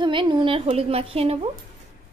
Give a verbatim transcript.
प्रथमे নুন আর হলুদ মাখিয়ে নেব।